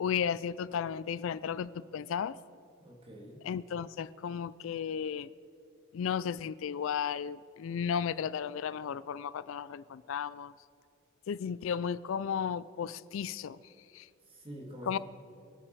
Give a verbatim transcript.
hubiera sido totalmente diferente a lo que tú pensabas. Entonces, como que no se sintió igual, no me trataron de la mejor forma cuando nos reencontramos. Se sintió muy como postizo, como